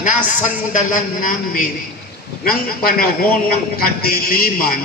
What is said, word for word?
nasandalan namin ng panahon ng kadiliman